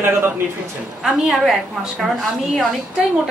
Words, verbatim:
আমি আরো এক মাস, কারণ আমি অনেকটাই মোটা